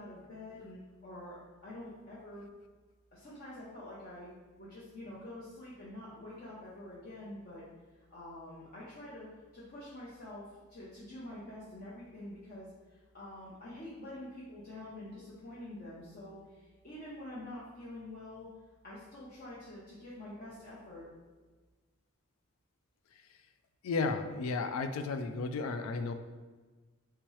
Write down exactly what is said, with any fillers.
out of bed, and, or I don't ever, sometimes I felt like I would just, you know, go to sleep and not wake up ever again, but um, I try to, to push myself to, to do my best in everything, because um, I hate letting people down and disappointing them. So even when I'm not feeling well, I still try to, to give my best effort. Yeah, yeah, I totally got you, and I know